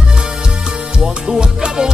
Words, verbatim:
Quando acabou